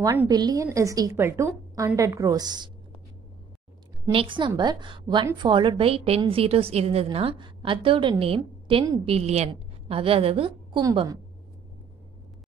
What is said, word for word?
one billion is equal to one hundred crores. Next number one followed by ten zeros இருந்ததுனா அதோட name ten billion. அதாவது கும்பம்.